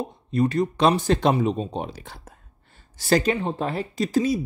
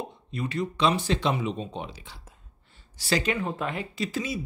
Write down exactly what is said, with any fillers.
YouTube कम से कम लोगों को और दिखाता है। सेकेंड होता है कितनी